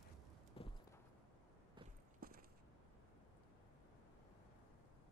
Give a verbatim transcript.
(no speech)